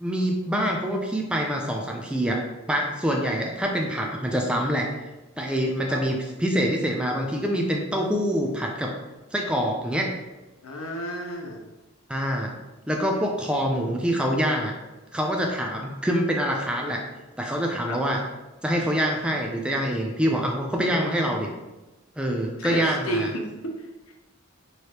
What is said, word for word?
มีบ้างเพราะว่าพี่ไปมาสองสามทีอ่ะปะส่วนใหญ่ถ้าเป็นผัดมันจะซ้ำแหละแต่มันจะมีพิเศษพิเศษมาบางทีก็มีเป็นเต้าหู้ผัดกับไส้กรอกอย่างเงี้ยอ่าอ่าแล้วก็พวกคอหมูที่เขาย่างอ่ะเขาก็จะถามคือมันเป็นอาราคาร์ทแหละแต่เขาจะถามแล้วว่าจะให้เขาย่างให้หรือจะย่างเองพี่บอกอ่ะเขาไปย่างให้เราดิเออก็ย่างมา